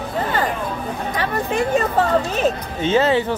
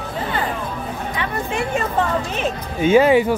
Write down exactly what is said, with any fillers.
I haven't seen you for a week. Yeah, it was